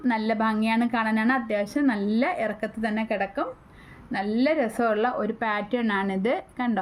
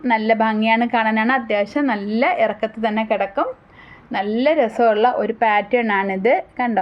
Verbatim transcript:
നല്ല ഭംഗിയാണ് കാണാനാണ്. അത്യാവശ്യം നല്ല ഇറക്കത്തിൽ തന്നെ കിടക്കും. നല്ല രസമുള്ള ഒരു പാറ്റേൺ ആണിത്. കണ്ടോ?